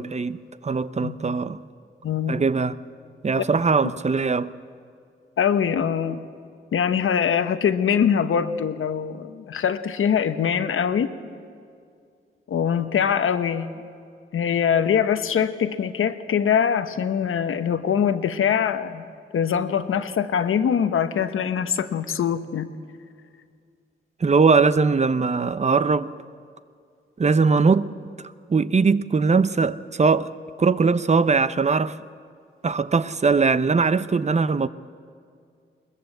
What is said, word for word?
بعيد هنط نطة مم. هجيبها. يعني بصراحة مسلية أوي. أوي اه. يعني ه- هتدمنها برضو لو دخلت فيها إدمان أوي، وممتعة أوي. هي ليها بس شوية تكنيكات كده عشان الهجوم والدفاع، تظبط نفسك عليهم وبعد كده تلاقي نفسك مبسوط يعني. اللي هو لازم لما أقرب لازم أنط وإيدي تكون لامسة صا... الكرة كلها بصوابعي عشان أعرف أحطها في السلة. يعني اللي أنا عرفته إن أنا لما